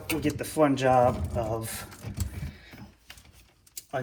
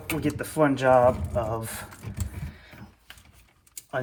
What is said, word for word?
we get the fun job of